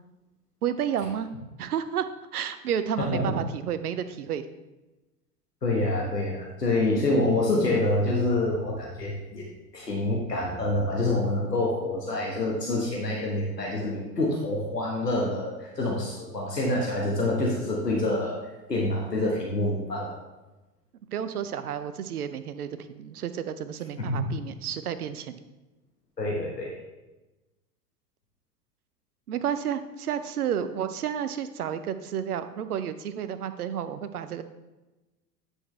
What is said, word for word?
不会被咬吗？没有，他们没办法体会，没得体会。对呀，对呀，所以，所以我我是觉得，就是我感觉也挺感恩的吧，就是我们能够活在就是之前那个年代，就是有不同欢乐的这种时光。现在的小孩子真的就只是对着电脑、对着屏幕罢了。不用说小孩，我自己也每天对着屏幕，所以这个真的是没办法避免，时代变迁。对对对，没关系啊，下次我现在去找一个资料，如果有机会的话，等一会儿我会把这个